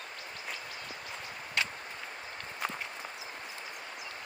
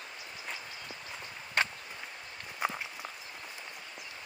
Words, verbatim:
(no speech)